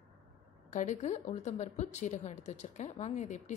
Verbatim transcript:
கடுகு, உளுத்தம்பருப்பு, சீரகம் எடுத்து வச்சுருக்கேன். வாங்க இதை எப்படி